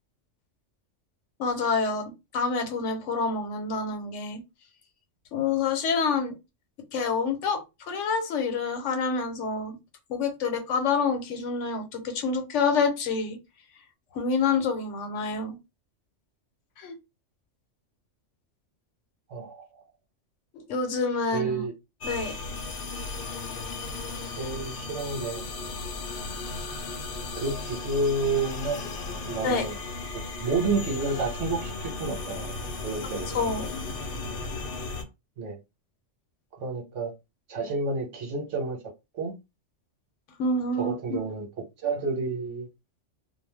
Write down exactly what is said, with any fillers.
맞아요. 남의 돈을 벌어먹는다는 게. 저도 사실은 이렇게 원격 프리랜서 일을 하려면서 고객들의 까다로운 기준을 어떻게 충족해야 될지 고민한 적이 많아요. 어, 요즘은, 제일, 네, 제일 싫은 게 그 기준은 네, 뭐라고 모든 기준을 다 충족시킬 수는 없잖아요. 그럴 때. 그쵸. 네. 그러니까 자신만의 기준점을 잡고 저 음, 같은 경우는 독자들이